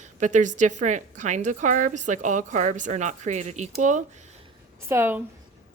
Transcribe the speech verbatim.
but there's different kinds of carbs. Like all carbs are not created equal. So